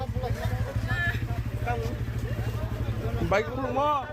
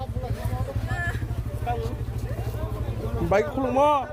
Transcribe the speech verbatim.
Baik mo.